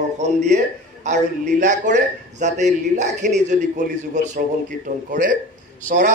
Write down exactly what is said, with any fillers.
দৰ্শন দিয়ে আৰু লীলা কৰে যাতে লীলাখিনি যদি কলি যুগত শ্ৰৱণ কীৰ্তন কৰে চৰা